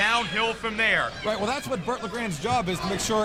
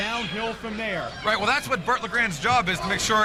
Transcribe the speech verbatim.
downhill from there. Right, well, that's what Bert LeGrand's job is, to make sure